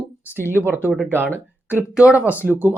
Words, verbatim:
സ്റ്റീലിൽ പുറത്തു വിട്ടിട്ടാണ്. ക്രിപ്റ്റോയുടെ ഫസ്റ്റ് ലുക്കും